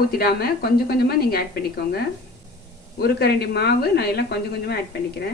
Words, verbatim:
ஊத்திடாம கொஞ்சம் கொஞ்சமா நீங்க ஆட் பண்ணிக்கோங்க. ஒரு கரண்டி மாவு நான் எல்லாம் கொஞ்சம் கொஞ்சமா ஆட் பண்ணிக்கிறேன்.